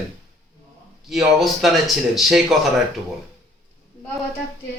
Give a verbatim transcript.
কি অবস্থানে ছিলেন সেই কথাটা একটু বলেন। বাবা থাকতে